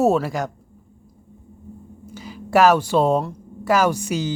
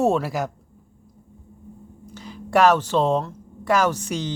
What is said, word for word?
นะครับเก้าสอง เก้าสี่